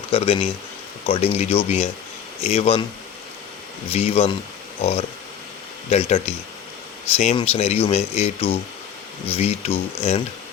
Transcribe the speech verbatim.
कर देनी है अकॉर्डिंगली जो भी हैं, ए वन, वी वन और डेल्टा टी। सेम सिनेरियो में ए टू, वी टू एंड